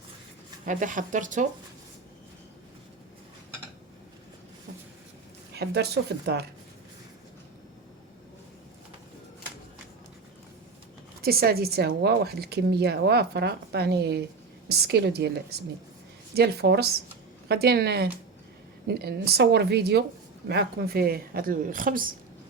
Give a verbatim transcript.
هذا حضرته حضرته في الدار. اقتصادي حتى هو، واحد الكميه وافره، عطاني نص كيلو ديال سميد ديال الفورص. غادي نصور فيديو معكم في هذا الخبز